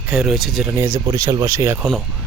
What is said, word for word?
রয়েছে, যেটা নিয়ে যে বরিশালবাসী এখনও